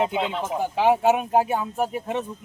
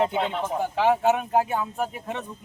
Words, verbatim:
ठिकाणी पक्का का कारण का की आमचा ते खरंच